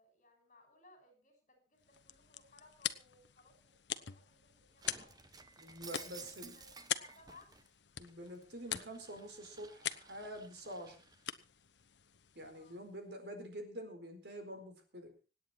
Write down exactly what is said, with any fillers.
يعني معقولة الجيش ده الجيش ده كله حركة وخلاص؟ بس بنبتدي من خمسة ونص الصبح لحد الساعة عشرة، يعني اليوم بيبدأ بدري جدا وبينتهي برضه في بدري.